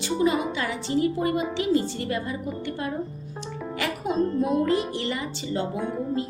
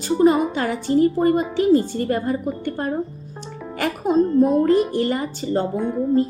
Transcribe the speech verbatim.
শুকনো দারচিনির পরিবর্তে মিছরি ব্যবহার করতে পারো। এখন মৌরি, এলাচ, লবঙ্গ